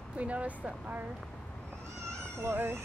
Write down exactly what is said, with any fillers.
we noticed that our floor